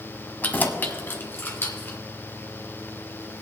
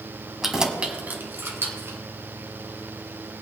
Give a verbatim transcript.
(no speech)